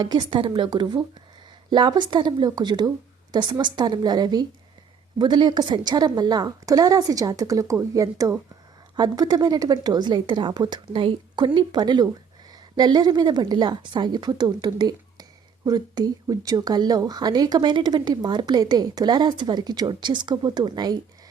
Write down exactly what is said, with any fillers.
భాగ్యస్థానంలో గురువు, లాభస్థానంలో కుజుడు, దశమస్థానంలో రవి, బుధుల యొక్క సంచారం వల్ల తులారాశి జాతకులకు ఎంతో అద్భుతమైనటువంటి రోజులైతే రాబోతున్నాయి. కొన్ని పనులు నల్లేరు మీద బండిలా సాగిపోతూ ఉంటుంది. వృత్తి ఉద్యోగాల్లో అనేకమైనటువంటి మార్పులైతే తులారాశి వారికి చోటు చేసుకోబోతూ ఉన్నాయి.